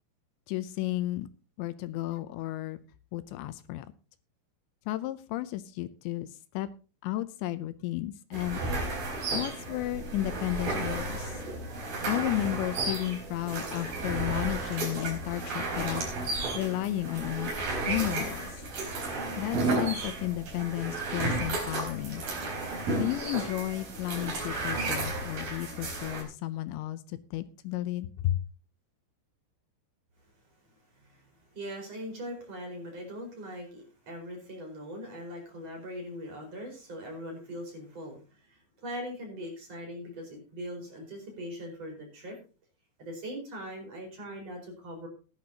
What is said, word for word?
choosing where to go or who to ask for help. Travel forces you to step outside routines, and that's where independence grows. I remember feeling proud after managing my entire trip without relying on ano- anyone else. That sense of independence feels empowering. Do you enjoy planning trips yourself, or do you prefer someone else to take to the lead? Yes, I enjoy planning, but I don't like everything alone. I like collaborating with others so everyone feels involved. Planning can be exciting because it builds anticipation for the trip. At the same time, I try not to cover